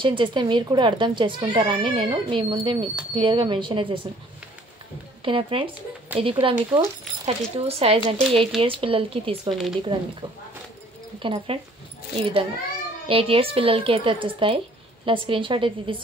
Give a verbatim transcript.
Mention చేస్తే మీరు కూడా అర్థం చేసుకుంటారని నేను మీ ముందే క్లియర్గా మెన్షన్ చేశాను. ఓకేనా ఫ్రెండ్స్, ఇది కూడా మీకు థర్టీ టూ సైజ్ అంటే ఎయిట్ ఇయర్స్ పిల్లలకి తీసుకోండి. ఇది కూడా మీకు ఓకేనా ఫ్రెండ్స్, ఈ విధంగా ఎయిట్ ఇయర్స్ పిల్లలకి అయితే వచ్చేస్తాయి. ఇలా స్క్రీన్ షాట్ అయితే తీసి